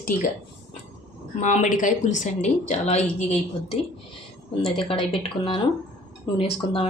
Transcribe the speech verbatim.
టేస్టీగా మామిడికాయ పులుసు అండి, చాలా ఈజీగా అయిపోద్ది. ముందైతే కడాయి పెట్టుకున్నాను, నూనె వేసుకుందాం.